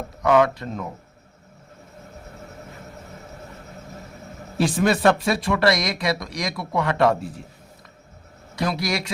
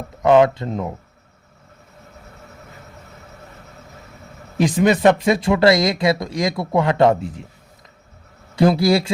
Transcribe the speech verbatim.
आठ नौ। इसमें सबसे छोटा एक है तो एक को हटा दीजिए, क्योंकि एक